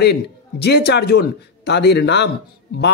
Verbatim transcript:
যে চারজন তাদের নাম বা